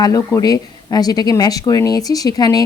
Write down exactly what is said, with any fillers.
ভালো করে সেটাকে ম্যাশ করে নিয়েছি। সেখানে